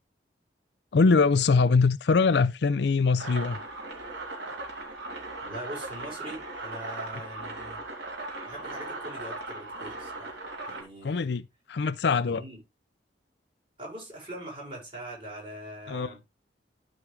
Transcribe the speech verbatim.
قول لي بقى بالصحاب، انت بتتفرج على افلام ايه مصري بقى؟ والله بص المصري انا يعني بحب الحاجات الكوميدي اكتر بكتير الصراحه يعني. كوميدي محمد سعد بقى. مم. ابص افلام محمد سعد على اه